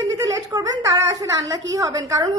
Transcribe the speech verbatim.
নিতে লেট করবেন তারা আসলে আনলাকি হবেন, কারণ